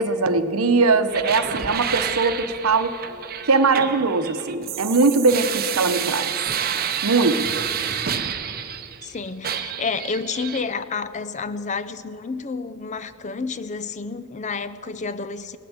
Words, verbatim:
as alegrias, é assim, é uma pessoa que eu te falo que é maravilhoso, assim, é muito benefício que ela me traz, muito. Sim, é, eu tive a, as amizades muito marcantes, assim, na época de adolescência.